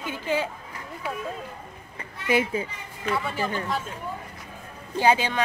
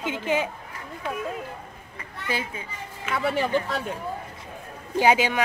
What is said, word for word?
Kitty cat. Saved it. Yeah, I did mine.